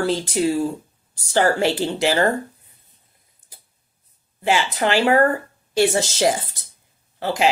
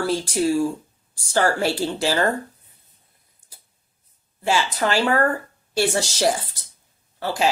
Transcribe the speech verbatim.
me to start making dinner, that timer is a shift. Okay.